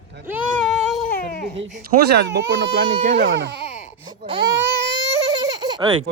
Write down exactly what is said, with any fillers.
શું છે આજ બપોરનો પ્લાનિંગ ક્યાં જવાના?